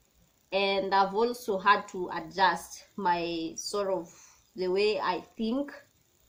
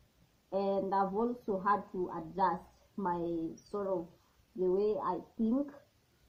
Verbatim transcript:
and I've also had to adjust my sort of the way I think